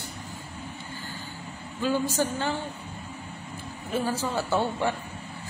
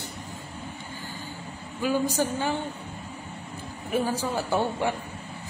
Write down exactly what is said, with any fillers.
belum senang dengan sholat taubat.